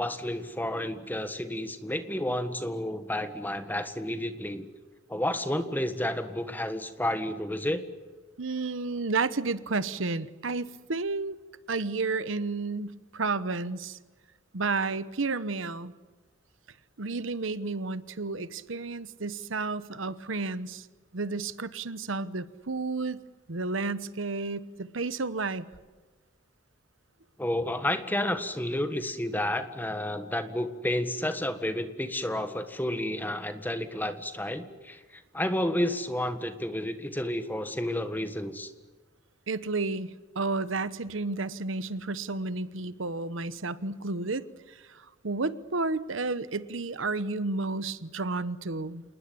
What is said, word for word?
Bustling foreign uh, cities make me want to pack my bags immediately. Uh, What's one place that a book has inspired you to visit? Hmm, that's a good question. I think A Year in Provence by Peter Mayle really made me want to experience the south of France. The descriptions of the food, the landscape, the pace of life. Oh, uh, I can absolutely see that. Uh, that book paints such a vivid picture of a truly uh, idyllic lifestyle. I've always wanted to visit Italy for similar reasons. Italy, oh, that's a dream destination for so many people, myself included. What part of Italy are you most drawn to?